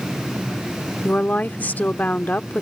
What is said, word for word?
Your life is still bound up with